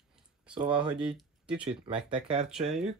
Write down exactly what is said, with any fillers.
Szóval, hogy így kicsit megtekercseljük,